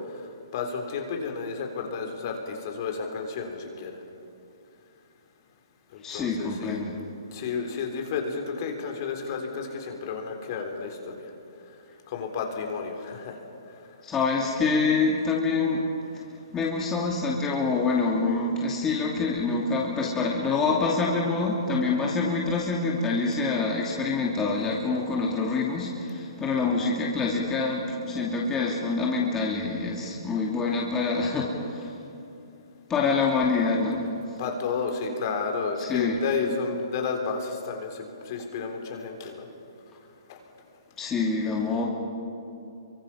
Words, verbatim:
Pasa un tiempo y ya nadie se acuerda de esos artistas o de esa canción siquiera. Entonces, sí, comprendo. Sí, sí es diferente. Siento que hay canciones clásicas que siempre van a quedar en la historia, como patrimonio. Sabes que también me gusta bastante, o bueno, un estilo que nunca, pues para, no va a pasar de moda, también va a ser muy trascendental y se ha experimentado ya como con otros ritmos, pero la música clásica siento que es fundamental y es muy buena para, para la humanidad, ¿no? Para todo, sí, claro. Es sí. Que de ahí son de las bases también, se, se inspira mucha gente, ¿no? Sí, digamos.